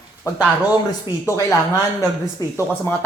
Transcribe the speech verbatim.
Pagtarong, respeto, kailangan magrespeto ka sa mga